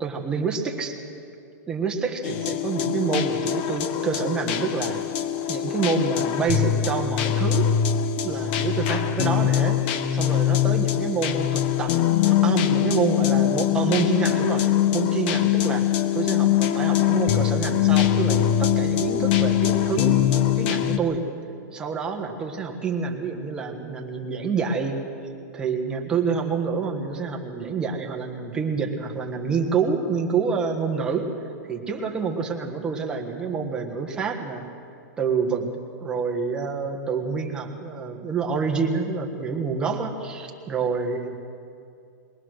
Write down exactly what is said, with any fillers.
tôi học linguistics. Linguistics thì sẽ có những cái môn mà cái cơ sở ngành, tức là những cái môn mà basic cho mọi thứ là kiểu tôi phải học cái đó để xong rồi nó tới những cái môn thực tập, à, những cái môn gọi là môn, uh, môn chuyên ngành, đúng rồi, môn chuyên ngành tức là tôi sẽ học phải học những môn cơ sở ngành sau, tức là tất cả những kiến thức về cái thứ cái ngành của tôi. Sau đó là tôi sẽ học chuyên ngành, ví dụ như là ngành giảng dạy thì ngành tôi tôi học ngôn ngữ mà tôi sẽ học ngành giảng dạy, hoặc là ngành phiên dịch, hoặc là ngành nghiên cứu nghiên cứu uh, ngôn ngữ. Thì trước đó cái môn cơ sở ngành của tôi sẽ là những cái môn về ngữ pháp, là từ vựng, rồi uh, từ nguyên học, uh, tức là origin, tức là kiểu nguồn gốc á, rồi